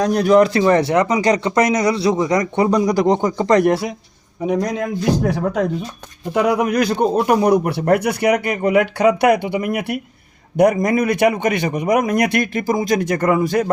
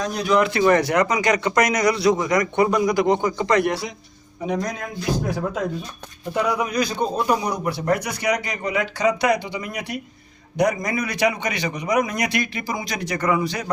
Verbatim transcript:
અહીંયા જો earthing wire છે આ પણ ક્યારેક કપાઈને જોવું કારણ કે ખોલ બંધ કરતા કોઈ વખત કપાઈ જાય છે અને મેન એન્ડ ડિસ્પ્લે છે બતાવી દઉં છું અત્યારે તમે જોઈ શકો ઓટો મોડ ઉપર છે બાય ચાન્સ ક્યારેક કોઈ લાઇટ ખરાબ થાય તો તમે અહીંયાથી ડાયરેક્ટ મેન્યુઅલી ચાલુ કરી શકો છો બરાબર ને અહીંયાથી ટ્રિપર ઊંચે નીચે કરવાનું છે